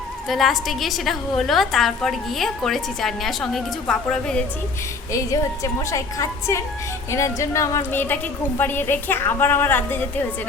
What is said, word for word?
তো লাস্টে গিয়ে সেটা হলো, তারপর গিয়ে করেছি চাটনি, আর সঙ্গে কিছু পাঁপড়ও ভেজেছি। এই যে হচ্ছে মশাই খাচ্ছেন, এনার জন্য আমার মেয়েটাকে ঘুম পাড়িয়ে রেখে আবার আমার রাঁধতে যেতে হয়েছে।